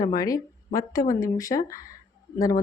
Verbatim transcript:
ಮಾಡಿ ಮತ್ತೆ ಒಂದು ನಿಮಿಷ ನಾನು